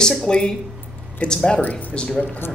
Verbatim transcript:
Basically, it's a battery, is a direct current.